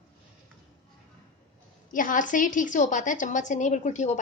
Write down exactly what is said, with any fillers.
ये हाथ से ही ठीक से हो पाता है, चम्मच से नहीं बिल्कुल ठीक हो पाता।